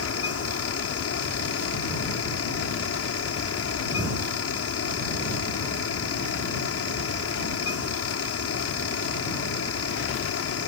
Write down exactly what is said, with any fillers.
(no speech)